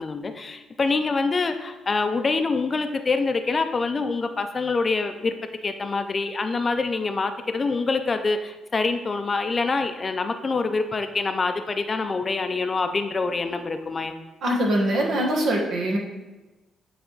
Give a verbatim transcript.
உண்டு. இப்ப நீங்க வந்து அ உடைன்னு உங்களுக்கு தேர்ந்தெடுக்கையில, அப்ப வந்து உங்க பசங்களுடைய விருப்பத்துக்கு ஏத்த மாதிரி, அந்த மாதிரி நீங்க மாத்திக்கிறது உங்களுக்கு அது சரின்னு தோணுமா? இல்லன்னா அ நமக்குன்னு ஒரு விருப்பம் இருக்கே, நம்ம அதுபடி தான் நம்ம உடை அணியணும் அப்டின்ற ஒரு எண்ணம் இருக்குமா? அது வந்து நான் தான் சொல்ட்டேன்.